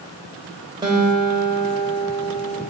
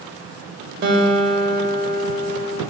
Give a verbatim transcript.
(no speech)